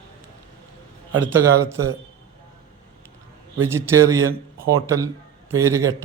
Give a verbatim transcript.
അടുത്ത കാലത്ത് vegetarian hotel പേരുകേട്ട